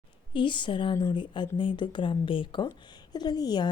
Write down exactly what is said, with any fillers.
ಈ ಸರ ನೋಡಿ ಹದಿನೈದು ಗ್ರಾಮ್ ಬೇಕು. ಇದರಲ್ಲಿ ಯಾವ